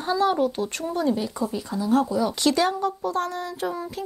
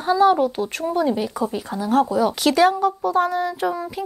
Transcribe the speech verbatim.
하나로도 충분히 메이크업이 가능하고요. 기대한 것보다는 좀 핑크